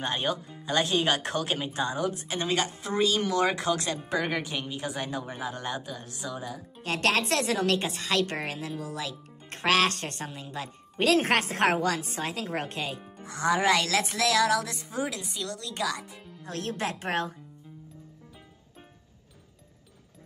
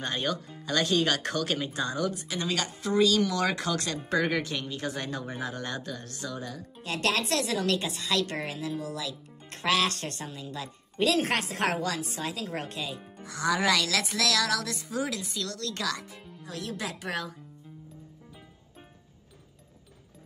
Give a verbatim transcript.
Mario. I like how you got Coke at McDonald's, and then we got three more Cokes at Burger King because I know we're not allowed to have soda. Yeah, Dad says it'll make us hyper and then we'll, like, crash or something, but we didn't crash the car once, so I think we're okay. Alright, let's lay out all this food and see what we got. Oh, you bet, bro.